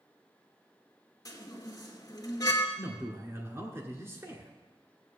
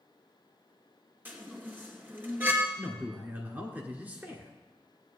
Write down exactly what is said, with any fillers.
Nor do I allow that it is fair.